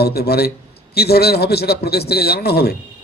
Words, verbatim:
হতে পারে, কি ধরনের হবে সেটা প্রদেশ থেকে জানানো হবে।